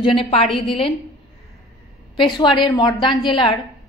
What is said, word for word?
দুজনে পাড়ি দিলেন পেশোয়ারের মর্দান জেলার